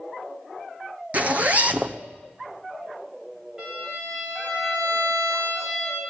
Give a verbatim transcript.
(no speech)